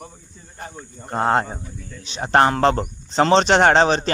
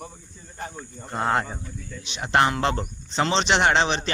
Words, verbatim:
काय आता आंबा बघ समोरच्या झाडावरती